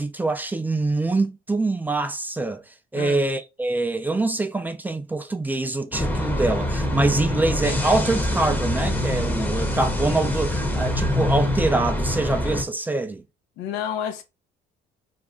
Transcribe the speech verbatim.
que eu achei muito massa. Hum. É, é, eu não sei como é que é em português o título dela, mas em inglês é Altered Carbon, né? Que é o carbono aldo- é, tipo alterado. Você já viu essa série? Não, essa